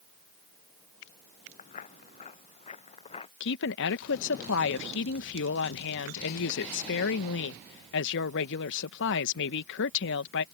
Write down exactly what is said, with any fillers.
Keep an adequate supply of heating fuel on hand and use it sparingly, as your regular supplies may be curtailed by